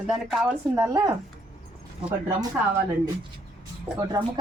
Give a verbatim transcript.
దానికి కావాల్సిందల్లా ఒక డ్రమ్ కావాలండి. ఒక డ్రమ్